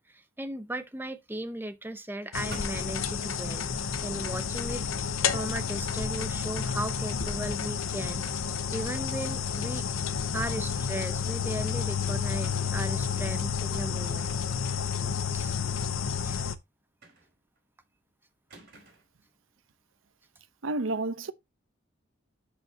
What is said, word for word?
And but my team later said I managed it well. And watching it from a distance would show how capable we can. Even when we are stressed, we rarely recognize our strengths in the moment. I will also